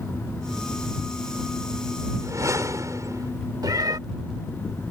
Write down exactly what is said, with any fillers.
(no speech)